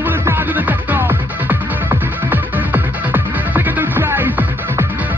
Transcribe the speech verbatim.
(no speech)